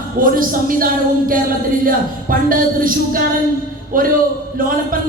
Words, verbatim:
ഒരു സംവിധാനവും കേരളത്തിലില്ല. പണ്ട് തൃശ്ശൂർക്കാരൻ ഒരു ലോലപ്പൻ